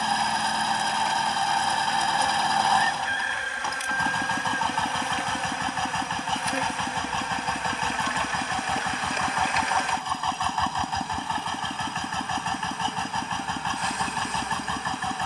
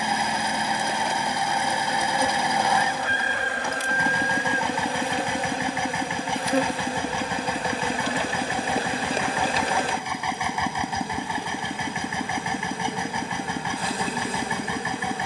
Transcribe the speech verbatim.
(no speech)